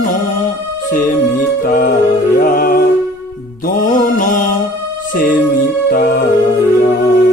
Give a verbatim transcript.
दोनों से मिटाया, दोनों से मिटाया।